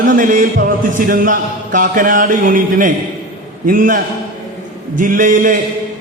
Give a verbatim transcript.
എന്ന നിലയിൽ പ്രവർത്തിച്ചിരുന്ന കാക്കനാട് യൂണിറ്റിനെ ഇന്ന് ജില്ലയിലെ